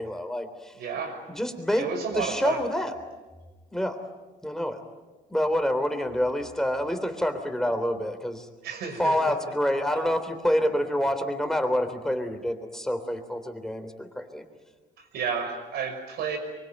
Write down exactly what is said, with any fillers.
Halo. Like, yeah, just make the show that. Yeah, I know it. But whatever. What are you gonna do? At least, uh, at least they're starting to figure it out a little bit because Fallout's great. I don't know if you played it, but if you're watching, I mean, no matter what, if you played it or you did, it's so faithful to the game. It's pretty crazy. Yeah, I played.